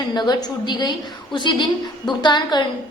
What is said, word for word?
नगद छूट दी गई। उसी दिन भुगतान कर